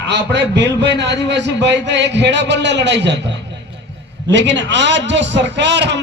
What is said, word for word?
આપણે भीलभाई आदिवासी भाई था एक हेड़ा बल्ले लड़ाई जाता, लेकिन आज जो सरकार हम